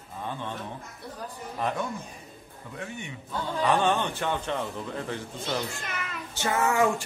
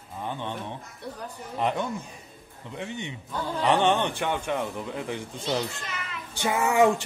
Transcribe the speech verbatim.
Áno, áno. A on? Dobre, vidím. Áno, áno, čau, čau. Dobre, takže tu sa už... Čau, čau.